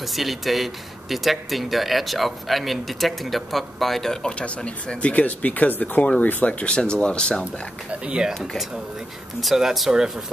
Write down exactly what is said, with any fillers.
facilitate detecting the edge of, I mean, detecting the puck by the ultrasonic sensor. Because because the corner reflector sends a lot of sound back. Uh, yeah, okay. Totally. And so that sort of reflects